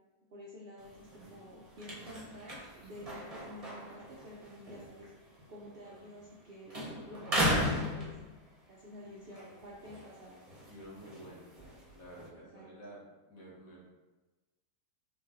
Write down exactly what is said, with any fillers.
por ese lado es como pienso comprar de la oportunidad pero también ya sabes cómo te da miedo, así que gracias a Dios ya parte del pasado. Yo no, muy bueno. La verdad, a mí la, me, me